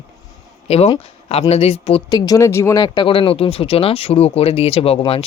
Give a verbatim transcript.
এবং আপনাদের প্রত্যেকজনের জীবনে একটা করে নতুন সূচনা শুরু করে দিয়েছে ভগবান